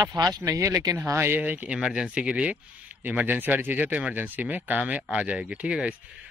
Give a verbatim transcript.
Fast नहीं है, लेकिन हाँ ये है कि इमरजेंसी के लिए, इमरजेंसी वाली चीज़ है तो इमरजेंसी में काम में आ जाएगी। ठीक है गाइस।